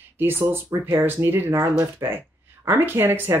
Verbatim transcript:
diesels repairs needed in our lift bay. Our mechanics have